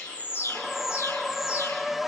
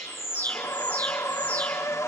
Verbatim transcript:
(no speech)